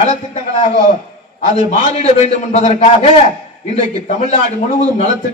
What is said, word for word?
நலத்திட்டங்களாக அது மாறிட வேண்டும் என்பதற்காக இன்றைக்கு தமிழ்நாடு முழுவதும் நலத்திட்ட